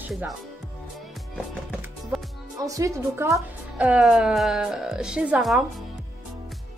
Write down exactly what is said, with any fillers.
chez Zara. Ensuite, donc, euh, chez Zara,